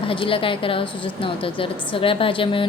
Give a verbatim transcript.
भाजीला काय करावं सुचत नव्हतं. जर सगळ्या भाज्या मिळून